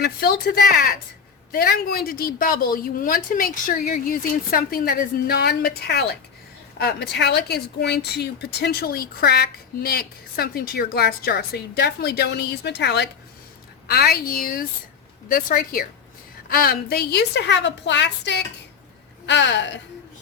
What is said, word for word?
I'm going to fill to that. Then I'm going to debubble. You want to make sure you're using something that is non-metallic. Uh, metallic is going to potentially crack, nick something to your glass jar. So you definitely don't want to use metallic. I use this right here. Um, they used to have a plastic uh,